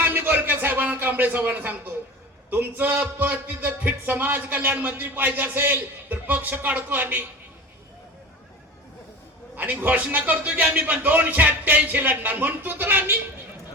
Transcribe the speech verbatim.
आम्ही गोरके साहेबांना कांबळे साहेबांना सांगतो, तुमचं पद तिथं फिट समाज कल्याण मंत्री पाहिजे असेल तर पक्ष काढतो आम्ही आणि घोषणा करतो की आम्ही पण दोनशे अठ्ठ्याऐंशी लढणार म्हणतो तर आम्ही